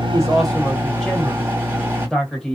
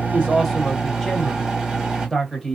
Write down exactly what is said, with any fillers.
He's also a degenerate, Socrates.